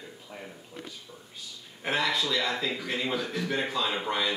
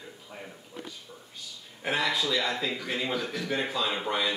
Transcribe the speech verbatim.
a plan in place first. And actually, I think anyone that has been a client of Brian